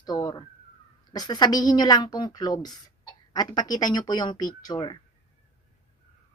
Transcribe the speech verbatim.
store. Basta sabihin nyo lang pong cloves at ipakita nyo po yung picture.